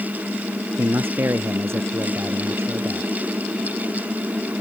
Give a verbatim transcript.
We must bury him as if he had died a natural death.